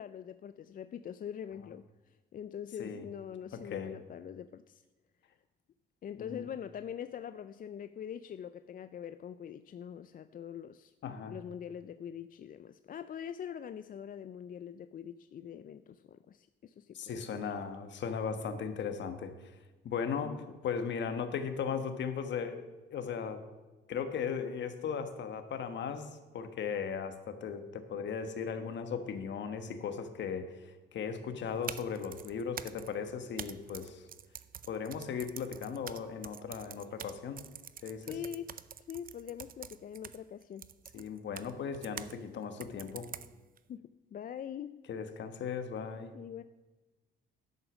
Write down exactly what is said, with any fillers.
para los deportes. Repito, soy Ravenclaw. Entonces, sí. no, no soy okay. buena para los deportes. Entonces, mm. bueno, también está la profesión de Quidditch y lo que tenga que ver con Quidditch, ¿no? O sea, todos los, los mundiales de Quidditch y demás. Ah, podría ser organizadora de mundiales de Quidditch y de eventos o algo así. Eso sí. Sí, suena, suena bastante interesante. Bueno, pues mira, no te quito más tu tiempo. O sea, creo que esto hasta da para más porque hasta te, te podría decir algunas opiniones y cosas que, que he escuchado sobre los libros. ¿Qué te parece si, pues... podremos seguir platicando en otra, en otra ocasión? ¿Qué dices? Sí, sí, podríamos platicar en otra ocasión. Sí, bueno, pues ya no te quito más tu tiempo. Bye. Que descanses, bye. Igual.